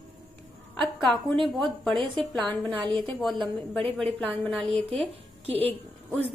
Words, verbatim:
अब काकू ने बहुत बड़े से प्लान बना लिए थे, बहुत लंबे बड़े बड़े प्लान बना लिए थे कि एक उस